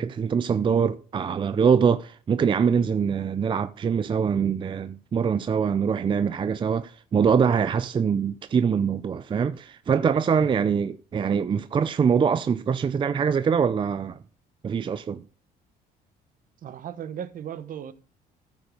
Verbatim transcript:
حته إن انت مثلا تدور على رياضه، ممكن يا عم ننزل ن- نلعب جيم سوا، ن- نتمرن سوا، نروح نعمل حاجه سوا. الموضوع ده هيحسن كتير من الموضوع، فاهم؟ فانت مثلا يعني يعني ما فكرتش في الموضوع اصلا؟ ما فكرتش انت تعمل حاجه زي كده ولا مفيش اصلا؟ صراحة جاتني برضو